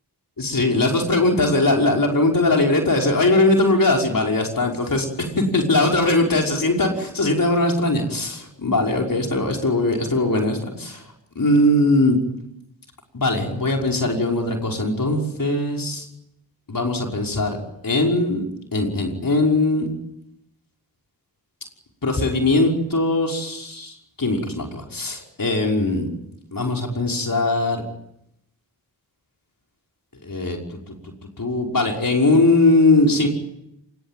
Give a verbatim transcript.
Sí, las dos preguntas de la, la, la pregunta de la libreta es, ¿hay un milímetro por pulgada? Sí, vale, ya está. Entonces, la otra pregunta es, ¿se sienta, se sienta de forma extraña? Vale, ok, estuvo, estuvo, muy- estuvo buena esta. Mm, vale, voy a pensar yo en otra cosa. Entonces, vamos a pensar en, en, en, en procedimientos químicos. No, que va. Em, vamos a pensar... eh, tu, tu, tu, tu, tu. Vale, en un... Sí.